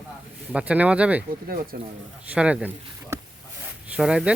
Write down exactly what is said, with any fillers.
বাচ্চা নেওয়া যাবে? প্রতিটা বাচ্চা নেওয়া যাবে। সরাই দেন, সরাই দেন।